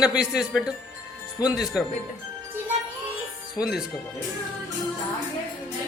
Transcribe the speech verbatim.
చిన్న పీస్ తీసి పెట్టు. స్పూన్ తీసుకో, స్పూన్ తీసుకో.